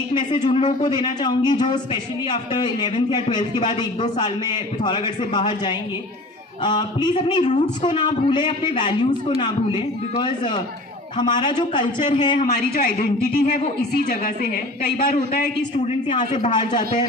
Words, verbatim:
एक मैसेज उन लोगों को देना चाहूंगी जो स्पेशली आफ्टर इलेवेंथ या ट्वेल्थ के बाद एक दो साल में पिथौरागढ़ से बाहर जाएंगे। प्लीज़ uh, अपनी रूट्स को ना भूलें, अपने वैल्यूज़ को ना भूलें, बिकॉज uh, हमारा जो कल्चर है, हमारी जो आइडेंटिटी है वो इसी जगह से है। कई बार होता है कि स्टूडेंट्स यहाँ से बाहर जाते हैं